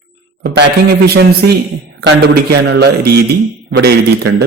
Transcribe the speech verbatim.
Packing efficiency കണ്ടുപിടിക്കാനുള്ള രീതി ഇവിടെ എഴുതിയിട്ടുണ്ട്.